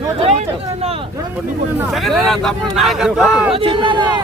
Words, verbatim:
జగనన్న తమ్ముడు నాయకత్వం